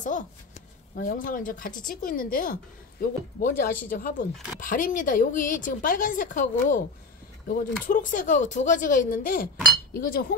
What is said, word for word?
어, 영상을 이제 같이 찍고 있는데요. 요거 뭔지 아시죠? 화분 발입니다. 여기 지금 빨간색하고 요거 좀 초록색하고 두 가지가 있는데 이거 지금 홍